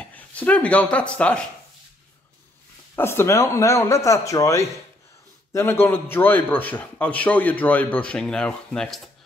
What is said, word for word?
So there we go, that's that. That's the mountain now. Let that dry. Then I'm going to dry brush it. I'll show you dry brushing now next.